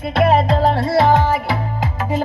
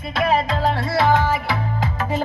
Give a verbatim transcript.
cái cái